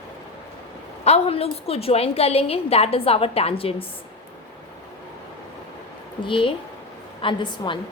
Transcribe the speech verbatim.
अब हम लोग उसको ज्वाइन कर लेंगे, दैट इज़ आवर टेंजेंट्स, ये एंड दिस वन।